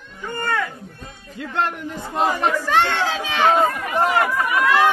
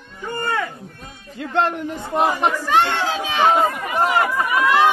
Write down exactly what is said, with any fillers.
Do it! You got it, Miss Fox!